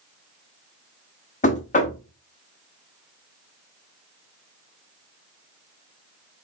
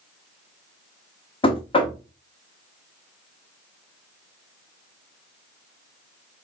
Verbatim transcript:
(no speech)